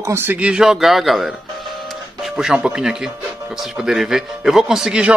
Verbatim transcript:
conseguir jogar, galera. Deixa eu puxar um pouquinho aqui pra vocês poderem ver. Eu vou conseguir jogar